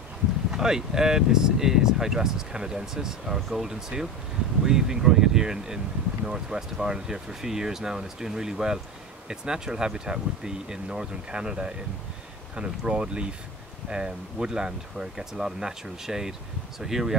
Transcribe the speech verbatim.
Hi, uh, this is Hydrastis canadensis, our golden seal. We've been growing it here in, in northwest of Ireland here for a few years now, and it's doing really well. Its natural habitat would be in northern Canada in kind of broadleaf um, woodland where it gets a lot of natural shade. So here we